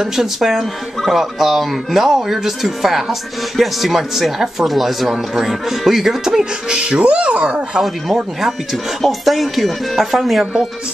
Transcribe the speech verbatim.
Attention span? Well, um, no, you're just too fast. Yes, you might say I have fertilizer on the brain. Will you give it to me? Sure! I would be more than happy to. Oh, thank you. I finally have both